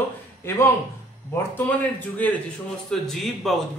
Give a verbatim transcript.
এবং বর্তমানের যুগের যে সমস্ত জীব বা উদ্ভিদ